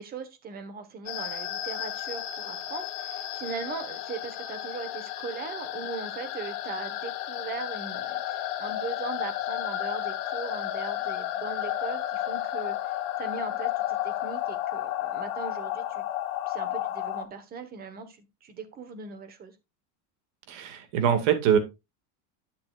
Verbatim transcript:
des choses, tu t'es même renseigné dans la littérature pour apprendre. Finalement, c'est parce que tu as toujours été scolaire ou en fait, heu, tu as découvert une un besoin d'apprendre en dehors des cours, en dehors des bancs d'école qui font que tu as mis en place toutes ces techniques et que maintenant, aujourd'hui, tu c'est un peu du développement personnel finalement, tu tu découvres de nouvelles choses? Et ben, en fait, heu